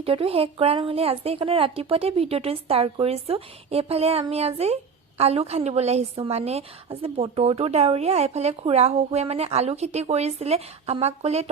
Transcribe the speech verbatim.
ভিডিওটো শেষ কৰা নহলে আজি সেইকাৰণে ৰাতিপুৱাতে ভিডিওটো ষ্টাৰ্ট কৰিছো এফালে আমি আজি আলু খান্দিবলৈ আহিছো মানে আজি বতৰটো ডাৱৰীয়া এফালে খুৰা হহুৱে মানে আলু খেতি কৰিছিলে আমাক কলে